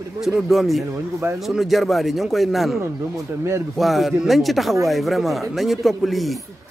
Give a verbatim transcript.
sunu doom yi sunu jarbaat yi ñoo ngi koy naan waaw nañ ci taxawaay vraiment nañu topp lii